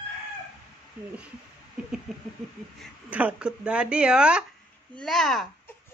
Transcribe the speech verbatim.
Takut Daddy ya. Lah.